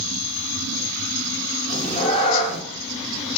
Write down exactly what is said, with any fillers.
(no speech)